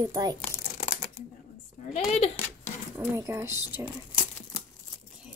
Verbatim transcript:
Like, get that one started. Oh my gosh, Jenna. Okay.